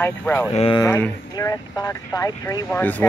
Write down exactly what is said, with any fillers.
Road. Um, right nearest box five three one seven.